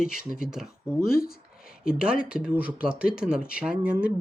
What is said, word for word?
відрахують, і далі тобі вже платити навчання не